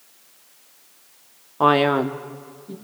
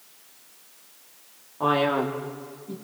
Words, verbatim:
I am.